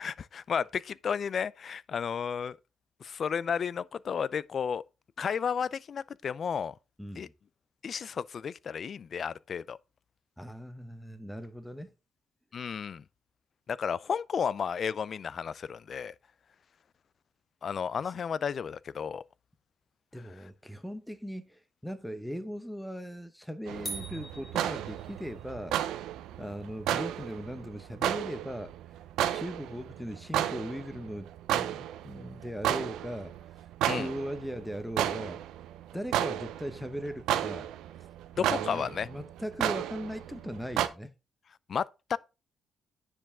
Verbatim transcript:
まあ、適当にね、あのーそれなりの言葉で、こう、会話はできなくても、い、意うん。思疎通できたらいいんで、ある程度。ああ、なるほどね。うん。だから、香港はまあ、英語みんな話せるんで、あの、あの辺は大丈夫だけど、でも、基本的になんか英語は喋ることができれば、あの、ブロックでも何でも喋れれば、中国奥地の新疆ウイグルのであろうが、うん。中央アジアであろうが、誰かは絶対喋れるから、どこかはね、あの、全く分かんないってことはないよね。全